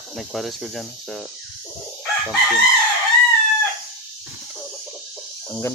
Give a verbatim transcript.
nagpares ko dyan sa pumpkin. Ang ganda.